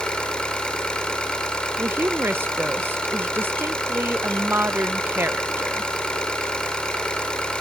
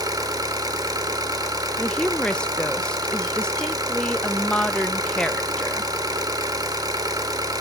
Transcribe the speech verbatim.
The humorous ghost is distinctly a modern character.